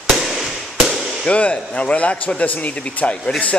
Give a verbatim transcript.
Good. Now relax what doesn't need to be tight. Ready, set.